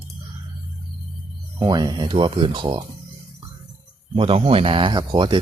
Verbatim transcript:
ห้อยให้ทั่วพื้นขอกบ่ต้องห้อยหนาครับขอแต่